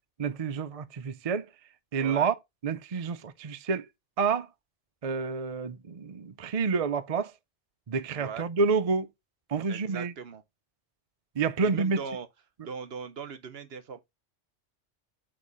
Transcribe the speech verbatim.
l'intelligence artificielle. Et Ouais. là, l'intelligence artificielle a euh, pris le- la place des Ouais. créateurs de logos. En résumé, Exactement. il y a plein Et de même métiers. dans, dans, dans, dans le domaine d'informatique,